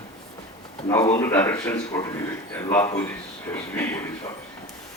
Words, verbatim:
ನಾವು ಒಂದು ಡೈರೆಕ್ಷನ್ಸ್ ಕೊಟ್ಟಿದ್ದೀವಿ ಎಲ್ಲ ಪೊಲೀಸ್ ಸ್ಟೇಷನ್ ಪೊಲೀಸ್ ಆಫೀಸ್